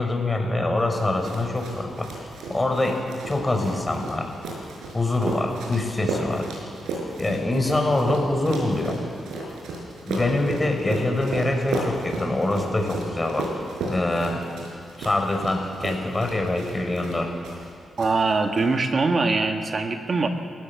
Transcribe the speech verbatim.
gelmeye orası arasında çok fark var. Orada çok az insan var. Huzur var, kuş sesi var. Yani insan orada huzur buluyor. Benim bir de yaşadığım yere şey çok yakın. Orası da çok güzel bak. Ee, Sardes Antik Kenti var ya, belki biliyorlar. Aa, duymuştum ama yani sen gittin mi?